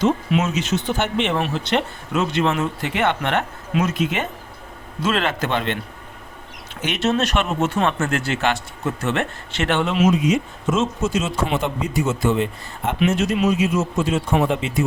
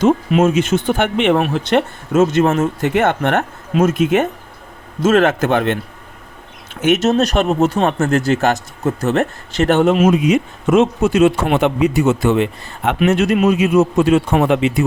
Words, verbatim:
মুরগি সুস্থ থাকবে এবং হচ্ছে রোগ জীবাণু থেকে আপনারা মুরগিকে দূরে রাখতে পারবেন। এই জন্য সর্বপ্রথম আপনাদের যে কাজ করতে হবে সেটা হলো মুরগির রোগ প্রতিরোধ ক্ষমতা বৃদ্ধি করতে হবে। আপনি যদি মুরগির রোগ প্রতিরোধ ক্ষমতা বৃদ্ধি